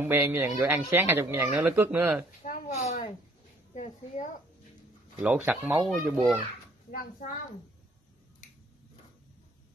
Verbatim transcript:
Ben ngàn rồi ăn sáng hai mươi ngàn nữa, nó cất nữa. Xong rồi. Chờ xíu. Lỗ sặc máu vô buồn. Gần xong.